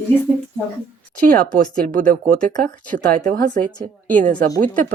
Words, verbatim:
Чия постіль буде в котиках, читайте в газеті. І не забудьте